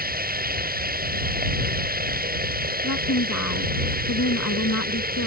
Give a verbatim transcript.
Let him die, for then I will not be killed.